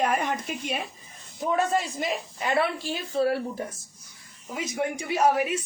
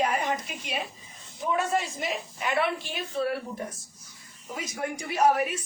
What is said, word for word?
हटके किया है, थोड़ा सा इसमें एड ऑन की है floral बूटास, which going to be a very